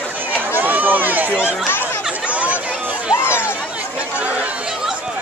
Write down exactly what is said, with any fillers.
Control your children.